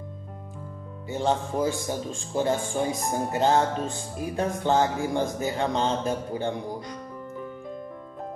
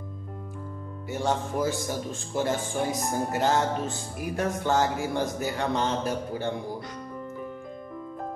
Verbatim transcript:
pela força dos corações sangrados e das lágrimas derramadas por amor.